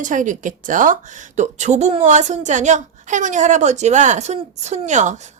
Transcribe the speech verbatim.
차이도 있겠죠. 또 조부모와 손자녀, 할머니 할아버지와 손, 손녀,